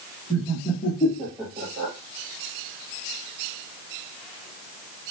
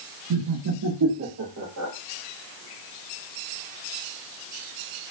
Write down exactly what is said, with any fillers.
(no speech)